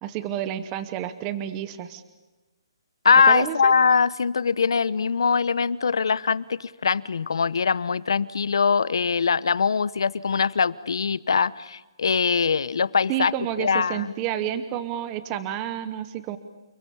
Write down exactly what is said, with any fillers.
así como de la infancia, Las tres mellizas. ¿Te Ah, acuerdas de esa? esa siento que tiene el mismo elemento relajante que Franklin, como que era muy tranquilo, eh, la, la música, así como una flautita, eh, los Sí, paisajes como que que se era... sentía bien como hecha a mano, así como